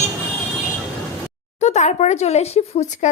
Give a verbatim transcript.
তো তারপরে চলে এসেছি ফুচকা